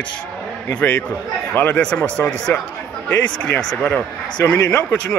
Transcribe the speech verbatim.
Um veículo. Fala dessa emoção do seu ex-criança. Agora, seu menino não continua.